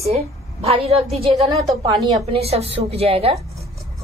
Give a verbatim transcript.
इसे भारी रख दीजिएगा ना तो पानी अपने सब सूख जाएगा।